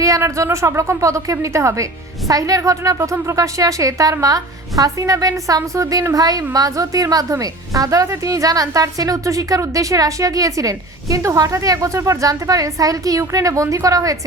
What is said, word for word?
ফিরিয়ে আনার জন্য সব রকম পদক্ষেপ নিতে হবে। সাহিলের ঘটনা প্রথম প্রকাশ্যে আসে তার মা হাসিনা বেন শামসুদ্দিন ভাই মাজতির মাধ্যমে। আদালতে তিনি জানান তার ছেলে উচ্চশিক্ষার উদ্দেশ্যে রাশিয়া গিয়েছিলেন, কিন্তু হঠাৎই এক বছর পর জানতে পারেন সাহিলকে ইউক্রেনে বন্দী করা হয়েছে।